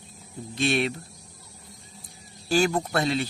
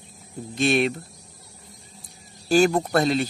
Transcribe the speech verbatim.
Give, a book पहले लिखिए।